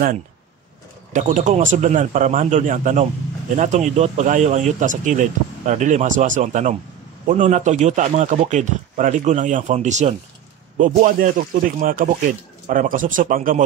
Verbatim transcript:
Dako-dako nga sudlanan para ma-handle niya ang tanom. Then atong iduot pagayo ang yuta sa kilid para dili mahaso-haso ang tanom. Puno nato yuta mga kabukid para ligon ang iyang foundation. Bubuan din natong tubig mga kabukid para makasupsop ang gamot